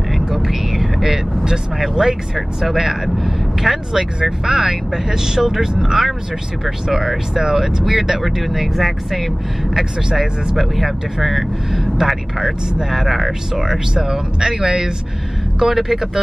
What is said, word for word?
and go pee. It just, my legs hurt so bad. Ken's legs are fine, but his shoulders and arms are super sore. So it's weird that we're doing the exact same exercises, but we have different body parts that are sore. So anyways, going to pick up those